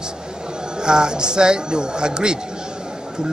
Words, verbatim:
uh, decided, no, agreed